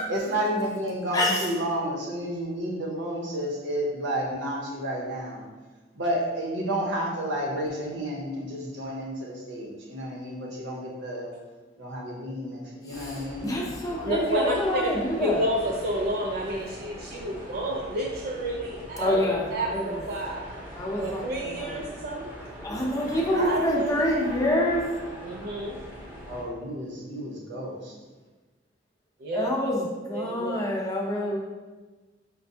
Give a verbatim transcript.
It's not even being gone too long. As soon as you leave the room, sis, it like knocks you right down. But uh, you don't have to like raise your hand. You can just join into the stage. You know what I mean? But you don't get the, you don't have your beam. If you know what I mean. That's so crazy. Well, one thing we were gone for so long. I mean, she she was gone literally. Oh yeah. After a while. I was like three years or something. Oh no, people have been three years. Mhm. Oh, you was you was ghost. Yeah, I was gone. I really.